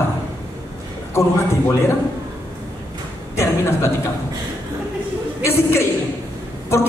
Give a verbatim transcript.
con una tibolera terminas platicando. Es increíble.